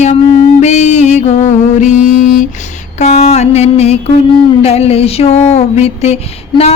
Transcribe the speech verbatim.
अम्बे गौरी कानन कुंडल शोभित